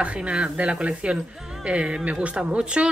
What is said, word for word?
página de la colección eh, me gusta mucho.